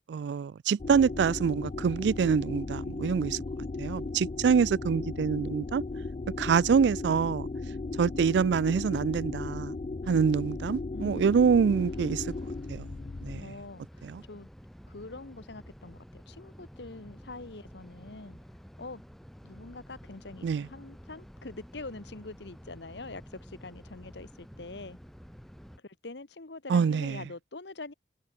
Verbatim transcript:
어 집단에 따라서 뭔가 금기되는 농담 뭐 이런 거 있을 것 같아요. 직장에서 금기되는 농담, 그 가정에서 "절대 이런 말을 해서는 안 된다." 하는 농담 뭐 요런 게 있을 것 같아요. 네. 어 어때요? 저 그런 거 생각했던 것 같아요. 친구들 사이에서는 어 누군가가 굉장히 좀 네. 항상 그 늦게 오는 친구들이 있잖아요, 약속 시간이 정해져 있을 때. 그럴 때는 어 친구들한테 "야 네. 너 또 늦었니?"